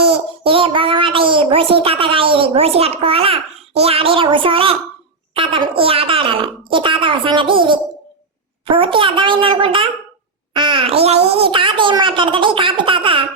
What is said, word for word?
ఇదే బొమ్మమాట. ఈ గోసి తాతగా ఇది గోసి కట్టుకోవాలా, ఈ ఆడీడ కూర్చోలే, కథం ఈ ఆట ఆడాలి. ఈ తాత సంగతి ఇది పూర్తిగా అర్థమైంది అనుకుంటా. ఇక ఈ తాత ఏం మాట్లాడతాడు, ఈ కాపీ తాత